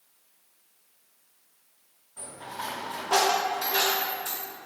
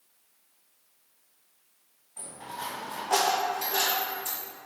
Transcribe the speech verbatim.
(no speech)